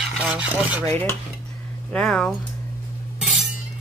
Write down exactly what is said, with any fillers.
uh, also rated. Now